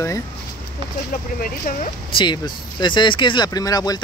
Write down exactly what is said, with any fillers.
¿Eh? ¿Esto es lo primerito, no? Sí, pues es, es que es la primera vuelta.